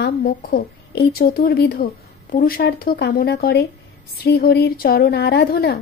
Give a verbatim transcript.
কাম মোক্ষ এই চতুর্বিধ পুরুষার্থ কামনা করে শ্রীহরির চরণ আরাধনা